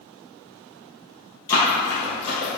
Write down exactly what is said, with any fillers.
(no speech)